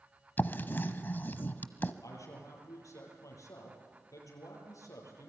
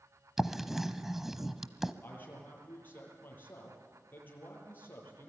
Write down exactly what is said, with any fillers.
I shall have to accept myself that Joanna's substance